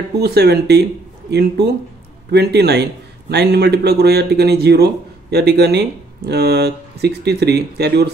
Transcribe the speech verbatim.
to seventy into twenty nine, nine multiply करूया, या ठिकाणी झिरो, या ठिकाणी सिक्स्टी थ्री, कॅरीवर